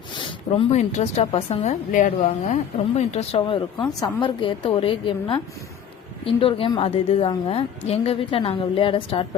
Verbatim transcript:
ரொம்ப இன்ட்ரெஸ்டாக பசங்க விளையாடுவாங்க. ரொம்ப இன்ட்ரெஸ்டாகவும் இருக்கும். சம்மருக்கு ஏற்ற ஒரே கேம்னா இன்டோர் கேம் அது இது தாங்க. எங்கள் வீட்டில் நாங்கள் விளையாட ஸ்டார்ட்